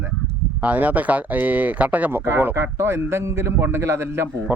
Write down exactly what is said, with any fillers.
അതിനകത്ത് ഈ കട്ടൊക്കെ കട്ടോ എന്തെങ്കിലും ഉണ്ടെങ്കിൽ അതെല്ലാം പോകും.